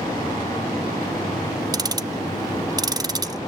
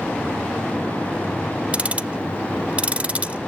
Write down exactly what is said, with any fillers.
(no speech)